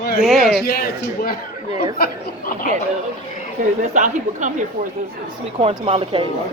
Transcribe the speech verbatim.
Well, yes. Yes, she had to, boy. Yes. Okay. That's all people come here for is this sweet corn tamale cake.